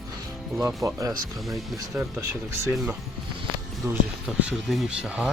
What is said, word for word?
Лапа С-ка навіть не стерта ще так сильно. Дуже так в середині вся гарна.